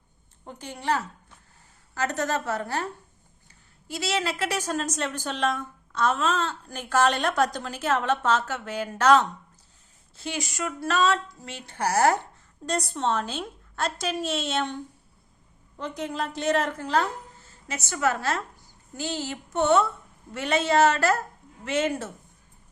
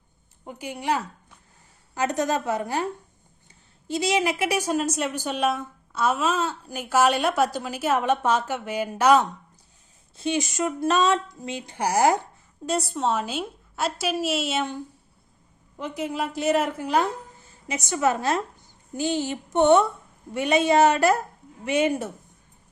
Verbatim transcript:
ஓகேங்களா? அடுத்ததாக பாருங்கள், இதையே நெகட்டிவ் சென்டென்ஸில் எப்படி சொல்லலாம்? அவன் இன்னைக்கு காலையில் பத்து மணிக்கு அவளை பார்க்க வேண்டாம். He should not meet her this morning at ten a m ஓகேங்களா? கிளியராக இருக்குங்களா? நெக்ஸ்ட் பாருங்கள், நீ இப்போ விளையாட வேண்டும்.